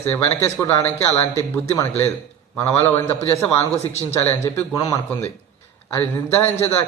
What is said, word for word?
వెనకేసుకుని రావడానికి అలాంటి బుద్ధి మనకు లేదు. మన వల్ల వాడిని తప్పు చేస్తే వానికో శిక్షించాలి అని చెప్పి గుణం మనకుంది. అది నిర్ధారించేదాకా